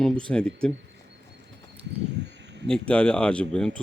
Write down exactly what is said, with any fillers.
Bunu bu sene diktim. Nektari ağacı benim.